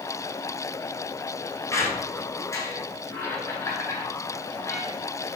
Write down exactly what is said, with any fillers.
(no speech)